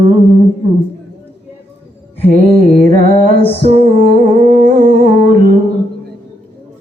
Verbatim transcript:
হে রাসূল